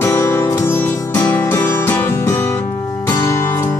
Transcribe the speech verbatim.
(no speech)